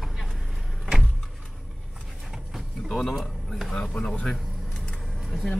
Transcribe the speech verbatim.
Ito na nga, nahihirapan ako sa'yo. Kasi